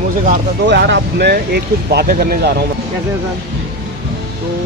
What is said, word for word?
मुझे कहा था तो यार अब मैं एक कुछ बातें करने जा रहा हूँ। कैसे सर? तो